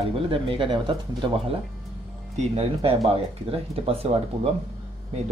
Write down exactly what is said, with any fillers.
වල දැන් මේක නැවතත් හොඳට වහලා තියෙන. පෑ භාගයක් විතර. ඊට පස්සේ වාට පුළුවන්